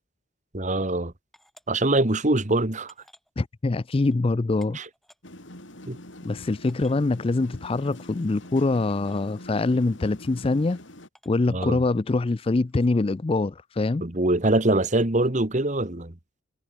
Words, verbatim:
اه، عشان ما يبوشوش برضه. اكيد برضه. بس الفكرة بقى انك لازم تتحرك في بالكرة في اقل من ثلاثين ثانية، والا الكرة اه، بقى بتروح للفريق التاني بالاجبار، فاهم؟ وثلاث لمسات برضه وكده ولا؟